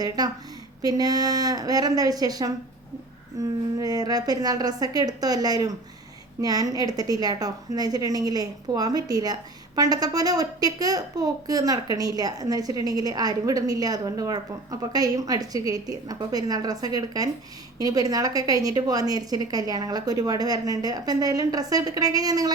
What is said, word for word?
കേട്ടോ. പിന്നെ വേറെ എന്താ വിശേഷം? വേറെ പെരുന്നാൾ ഡ്രസ്സൊക്കെ എടുത്തോ എല്ലാവരും? ഞാൻ എടുത്തിട്ടില്ല കേട്ടോ. എന്ന് വെച്ചിട്ടുണ്ടെങ്കിലേ പോകാൻ പറ്റിയില്ല. പണ്ടത്തെ പോലെ ഒറ്റയ്ക്ക് പോക്ക് നടക്കണില്ല എന്ന് വെച്ചിട്ടുണ്ടെങ്കിൽ ആരും വിടുന്നില്ല, അതുകൊണ്ട് കുഴപ്പം. അപ്പോൾ കൈയും അടിച്ച് കയറ്റി. അപ്പോൾ പെരുന്നാൾ ഡ്രസ്സൊക്കെ എടുക്കാൻ ഇനി പെരുന്നാളൊക്കെ കഴിഞ്ഞിട്ട് പോകാമെന്ന് വിചാരിച്ചിട്ട് കല്യാണങ്ങളൊക്കെ ഒരുപാട് വരണുണ്ട്. അപ്പോൾ എന്തായാലും ഡ്രസ്സ് എടുക്കണമൊക്കെ ഞാൻ നിങ്ങളെ